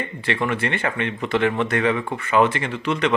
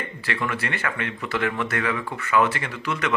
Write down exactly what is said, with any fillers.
যে কোনো জিনিস আপনি বোতলের মধ্যে এইভাবে খুব সহজে কিন্তু তুলতে পারবেন।